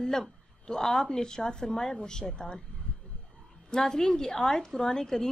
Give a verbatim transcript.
वसल्लम, तो आपने इरशाद फरमाया वो शैतान है। नाज़रीन, ये आयत कुरान करीम